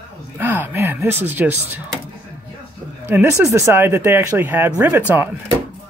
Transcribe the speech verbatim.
Oh man, this is just... And this is the side that they actually had rivets on.